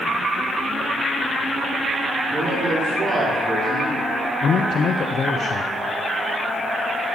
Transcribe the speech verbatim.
I meant to make it very sharp.